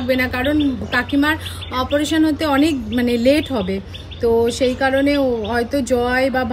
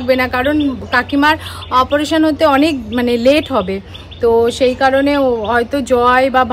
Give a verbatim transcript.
না, কারণ কাকিমার অপারেশন হতে অনেক মানে লেট হবে, তো সেই কারণে হয়তো জয় বা